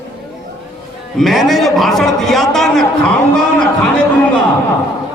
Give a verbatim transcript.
मैंने जो भाषण दिया था, न खाऊंगा न खाने दूंगा।